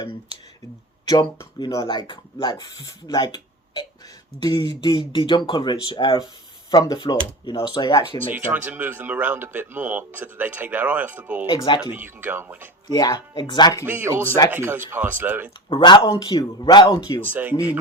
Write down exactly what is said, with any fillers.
um, jump, you know, like like like the the the jump coverage uh, from the floor, you know. So it actually so makes you're trying sense. to move them around a bit more so that they take their eye off the ball. Exactly. And that you can go and win it. Yeah, exactly. Me also exactly. echoes Parslow. Right on cue. Right on cue. Saying we,